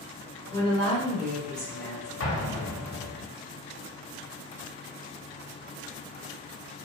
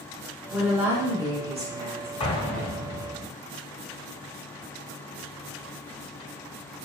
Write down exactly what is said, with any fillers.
When a Latin wave is cast,